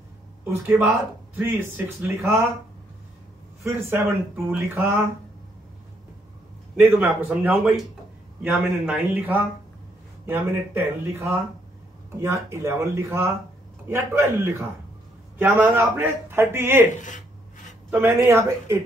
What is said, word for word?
उसके बाद three six लिखा, फिर सेवन टू लिखा, नहीं तो मैं आपको समझाऊं भाई। यहां मैंने नाइन लिखा, यहां मैंने टेन लिखा, यहां इलेवन लिखा, यहां ट्वेल्व लिखा। क्या मांगा आपने? Thirty eight. तो मैंने यहां पे